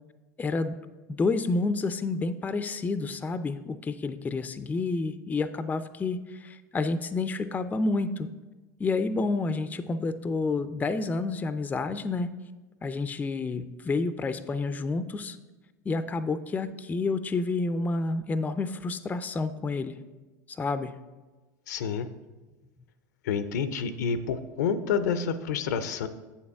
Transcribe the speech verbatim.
Era dois mundos, assim, bem parecidos, sabe, o que que ele queria seguir, e acabava que a gente se identificava muito. E aí, bom, a gente completou dez anos de amizade, né, a gente veio pra Espanha juntos, e acabou que aqui eu tive uma enorme frustração com ele, sabe. Sim, eu entendi. E por conta dessa frustração